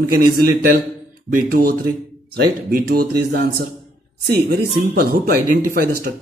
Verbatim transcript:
You can easily tell B two O three, right? B two O three is the answer. See, very simple how to identify the structure.